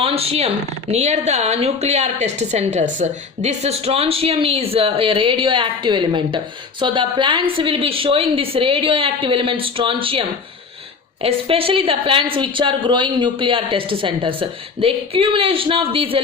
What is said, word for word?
Strontium near the nuclear test centers. This strontium is uh, a radioactive element. So the plants will be showing this radioactive element strontium, especially the plants which are growing nuclear test centers. The accumulation of these